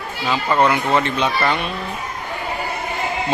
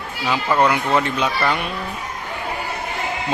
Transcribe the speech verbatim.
Nampak orang tua di belakang